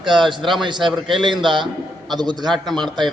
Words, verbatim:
ಸಿದ್ದರಾಮಯ್ಯ ಸಾಹೇಬ್ರ ಕೈಲಿಂದ ಅದು ಉದ್ಘಾಟನೆ ಮಾಡ್ತಾ